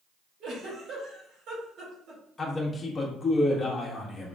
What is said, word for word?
Have them keep a good eye on him.